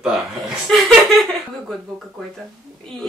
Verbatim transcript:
Так. Новый год был какой-то. И